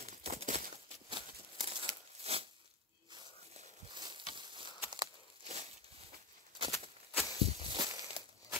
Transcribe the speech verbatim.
(no speech)